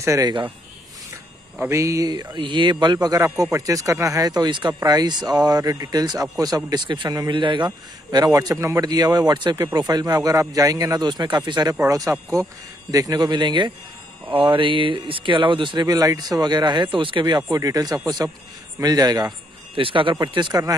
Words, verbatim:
से रहेगा। अभी ये बल्ब अगर आपको परचेज़ करना है तो इसका प्राइस और डिटेल्स आपको सब डिस्क्रिप्शन में मिल जाएगा। मेरा व्हाट्सएप नंबर दिया हुआ है। व्हाट्सएप के प्रोफाइल में अगर आप जाएंगे ना तो उसमें काफ़ी सारे प्रोडक्ट्स आपको देखने को मिलेंगे और ये इसके अलावा दूसरे भी लाइट्स वगैरह है तो उसके भी आपको डिटेल्स आपको सब मिल जाएगा। तो इसका अगर परचेज़ करना है